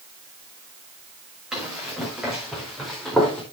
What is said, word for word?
(no speech)